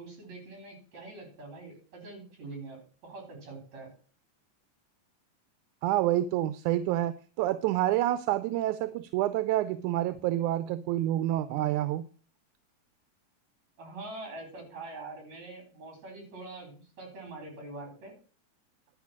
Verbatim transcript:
उसे देखने में क्या ही लगता है भाई, अजब फीलिंग है, बहुत अच्छा लगता है। हाँ वही तो सही तो है। तो तुम्हारे यहाँ शादी में ऐसा कुछ हुआ था क्या कि तुम्हारे परिवार का कोई लोग ना आया हो? हाँ ऐसा था यार, मेरे मौसा जी थोड़ा गुस्सा थे हमारे परिवार पे।